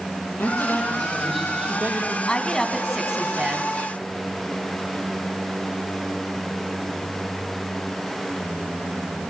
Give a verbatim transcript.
I get up at six, he said.